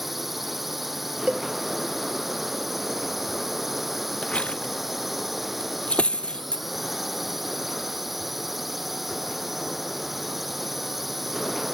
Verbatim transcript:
(no speech)